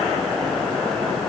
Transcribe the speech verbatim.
(no speech)